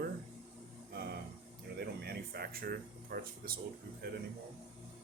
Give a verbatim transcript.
Um, you know, they don't manufacture the parts for this old hoop head anymore.